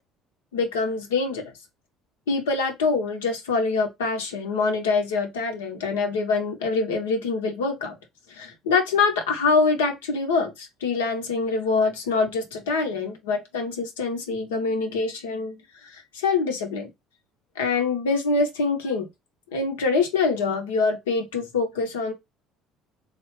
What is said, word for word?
becomes dangerous. People are told just follow your passion, monetize your talent, and everyone every everything will work out. That's not how it actually works. Freelancing rewards not just a talent, but consistency, communication, self discipline, and business thinking. In traditional job, you are paid to focus on